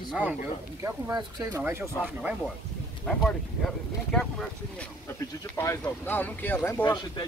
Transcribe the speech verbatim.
Desculpa, não, eu não quero conversa com vocês não, vai encher o saco não, vai embora. Vai embora daqui, eu não quero conversa com vocês não. É pedir de paz, ó. Não, não quero, vai embora.